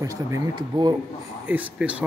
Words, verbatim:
Mas também muito boa esse pessoal.